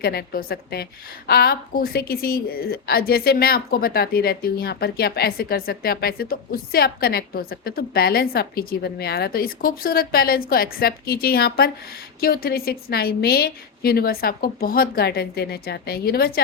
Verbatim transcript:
Connect हो सकते हैं। आपको उससे किसी जैसे मैं आपको बताती रहती हूँ यहाँ पर कि आप ऐसे कर सकते हैं, आप ऐसे, तो उससे आप कनेक्ट हो सकते हैं। तो बैलेंस आपके जीवन में आ रहा है, तो इस खूबसूरत बैलेंस को एक्सेप्ट कीजिए यहाँ पर। क्यू थ्री सिक्स नाइन में यूनिवर्स आपको बहुत गाइडेंस देना चाहते हैं। यूनिवर्स